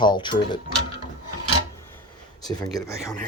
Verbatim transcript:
tall trivet. See if I can get it back on here.